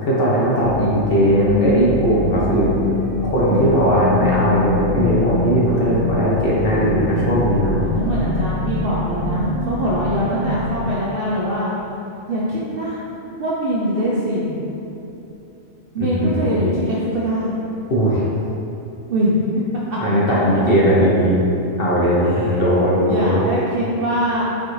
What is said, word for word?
คือตอนนั้นตอบอีกเกมเอ้ยอีกกลุ่มก็คือคนที่แบบว่าไม่เอาเลยด้วยเหตุผลนี้มันก็เลยถือว่าเกรดห้าถือว่าโชคดีนะเหมือนอาจารย์พี่บอกเลยนะเขาหัวเราะเยาะตั้งแต่เข้าไปแรกๆเลยว่าอย่าคิดนะว่ามีนจะได้สี่มีนก็จะอยู่ที่ F ก็ได้อุ้ยอุ้ยอันนี้ตอบอีเกมเลยนะมีเอาแล้วโดนอย่าได้คิดว่า